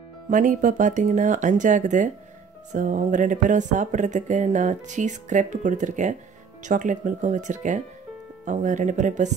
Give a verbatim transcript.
மணி இப்போ பார்த்தீங்கன்னா அஞ்சாகுது. ஸோ அவங்க ரெண்டு பேரும் சாப்பிட்றதுக்கு நான் சீஸ் க்ரெப் கொடுத்துருக்கேன், சாக்லேட் மில்க்கும் வச்சுருக்கேன். அவங்க ரெண்டு பேரும் இப்போ